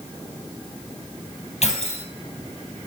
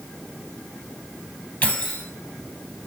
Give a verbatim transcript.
(no speech)